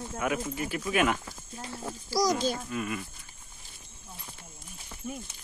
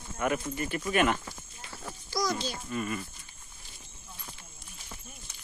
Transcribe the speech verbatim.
아래 뿌게 기쁘게나. 뿌게. 응, 응.